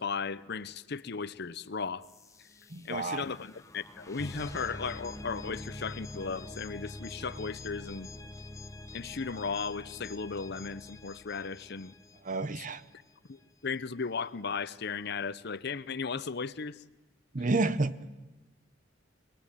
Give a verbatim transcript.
buy brings fifty oysters raw, and wow. we sit on the we have our, our our oyster shucking gloves, and we just we shuck oysters and and shoot them raw with just like a little bit of lemon, some horseradish, and oh yeah. Strangers will be walking by staring at us. We're like, hey man, you want some oysters? Yeah.